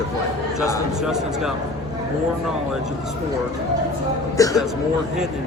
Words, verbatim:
Justin, Justin's got more knowledge of the sport, has more hidden